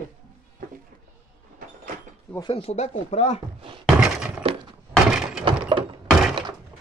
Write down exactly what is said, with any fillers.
Se você não souber comprar,